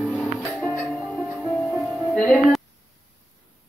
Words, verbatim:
Selena